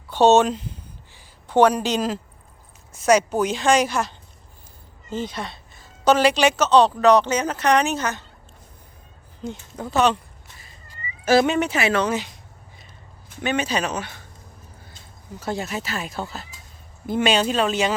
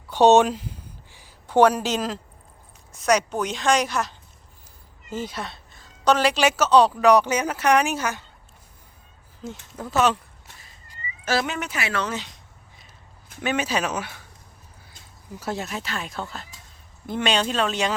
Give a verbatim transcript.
โคนพรวนดินใส่ปุ๋ยให้ค่ะนี่ค่ะต้นเล็กๆก็ออกดอกแล้วนะคะนี่ค่ะนี่น้องทองเออแม่ไม่ถ่ายน้องไงแม่ไม่ถ่ายน้องเขาอยากให้ถ่ายเขาค่ะนี่แมวที่เราเลี้ยง